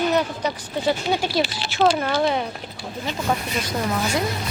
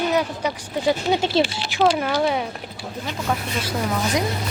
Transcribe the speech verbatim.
як так сказати, не такі чорні, але підходить. Ми поки що зайшли в магазин.